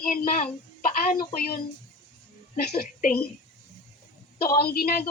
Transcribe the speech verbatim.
And ma'am, paano ko yun na-sustain? So, ang ginagawa